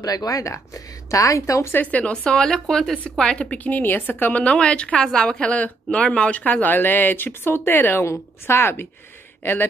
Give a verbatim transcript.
Pra guardar, tá? Então, pra vocês terem noção, olha quanto esse quarto é pequenininho. Essa cama não é de casal, aquela normal de casal. Ela é tipo solteirão, sabe? Ela é